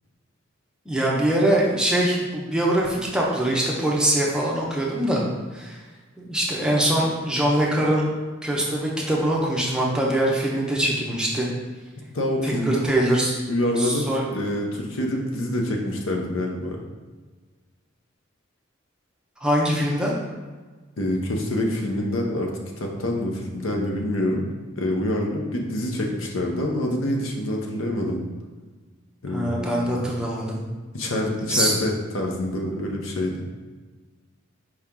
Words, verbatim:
Ya bir ara şey bu biyografi kitapları işte polisiye falan okuyordum da işte en son John le Carre'ın Köstebek kitabını okumuştum. Hatta bir ara filmi de çekilmişti. Hatta o Tinker filmin Tailor uyarladı. Sol- E, Türkiye'de bir dizi de çekmişlerdi galiba. hangi filmden? E, Köstebek filminden artık kitaptan mı filmden mi bilmiyorum. E, uyarlanıp bir dizi çekmişlerdi ama adı neydi şimdi hatırlayamadım. E, Ha, ben de hatırlamadım. içer, S- içeride tarzında öyle bir şeydi.